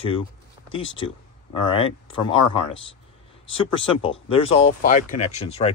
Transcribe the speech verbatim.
to these two, all right, from our harness. Super simple. There's all five connections right